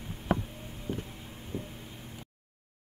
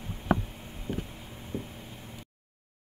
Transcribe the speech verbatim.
(no speech)